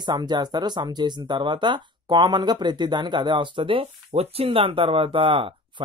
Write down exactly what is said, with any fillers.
Some చేస్తారు. Some చేసిన తర్వాత కామన్ గా ప్రతి దానికి అదే వస్తుంది. వచ్చిన దాని తర్వాత